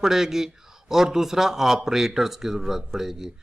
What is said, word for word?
पड़ेगी और दूसरा ऑपरेटर्स की जरूरत पड़ेगी।